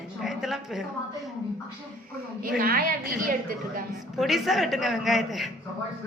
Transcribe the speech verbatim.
வெங்காயத்தெல்லாம் பொடிசா வெட்டுங்க வெங்காயத்தை.